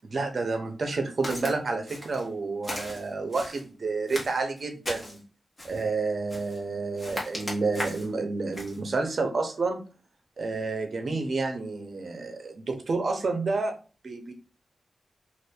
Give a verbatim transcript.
لأ ده ده منتشر خُد بالك على فكرة و واخد rate عالي جدًا آآ ال الم ال المسلسل أصلًا آآ جميل يعني الدكتور أصلًا ده بي بي